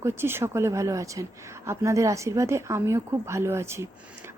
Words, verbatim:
করছি সকলে ভালো আছেন। আপনাদের আশীর্বাদে আমিও খুব ভালো আছি।